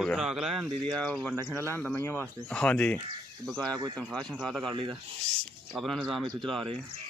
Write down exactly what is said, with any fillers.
ਖੁਰਾਕ ਲੈ ਆਂਦੀ ਦੀ ਆ ਵੰਡਾ ਛੰਡਾ ਲੈਂਦਾ ਮਈਆਂ ਵਾਸਤੇ। ਹਾਂਜੀ ਬਕਾਇਆ ਕੋਈ ਤਨਖਾਹ ਸ਼ਨਖਾਹ ਤਾਂ ਕਰ ਲਈਦਾ, ਆਪਣਾ ਨਿਜ਼ਾਮ ਇੱਥੋਂ ਚਲਾ ਰਹੇ।